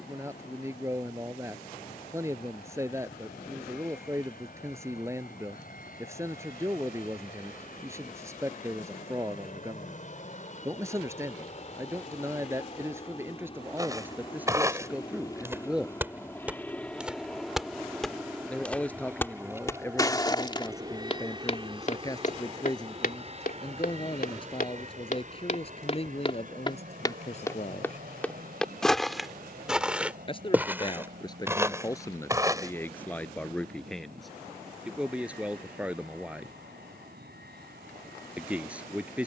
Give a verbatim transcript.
went out to the Negro and all that. Plenty of them say that, but he was a little afraid of the Tennessee Land Bill. If Senator Dilworthy wasn't in it, he should suspect there was a fraud on the government. Don't misunderstand me. I don't deny that it is for the interest of all of us that this bill should go through, and it will. They were always talking in the hall, everyone gossiping, bantering, and sarcastically praising things, and going on in a style which was a curious commingling of earnest and persiflage. As there is a doubt respecting the wholesomeness of the eggs laid by rupee hens, it will be as well to throw them away. The geese, which